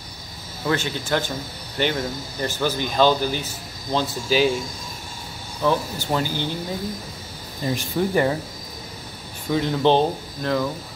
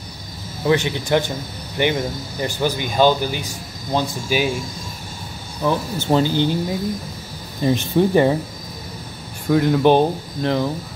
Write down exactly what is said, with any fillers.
I wish I could touch them, play with them. They're supposed to be held at least once a day. Oh, is one eating maybe? There's food there. Food in a bowl? No.